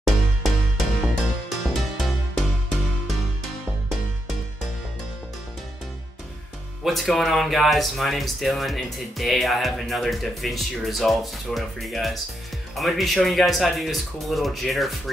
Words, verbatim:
What's going on, guys? My name is Dylan, and today I have another DaVinci Resolve tutorial for you guys. I'm going to be showing you guys how to do this cool little jitter free